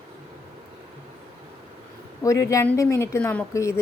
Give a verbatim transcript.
ഒരു രണ്ട് മിനിറ്റ് നമുക്ക് ഇത്